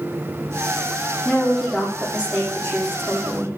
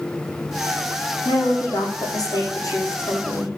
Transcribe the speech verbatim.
I will be gone, but mistake the truth totally.